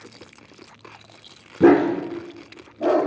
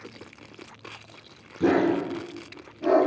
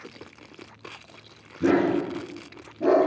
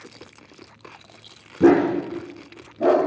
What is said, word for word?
(no speech)